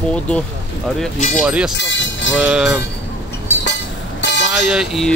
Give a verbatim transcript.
поводу его ареста в мае и